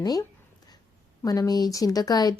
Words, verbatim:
మనం ఈ చింతకాయ